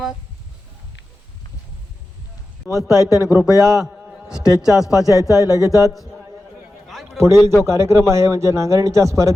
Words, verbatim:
मस्त आहे, त्याने कृपया स्टेजच्या आसपास यायचं आहे लगेचच. पुढील जो कार्यक्रम आहे म्हणजे नांगरणीच्या स्पर्धे